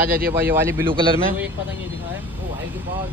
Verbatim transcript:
आ जाती है भाई ये वाली ब्लू कलर में। एक पतंग ये दिखा है, ओ भाई के पास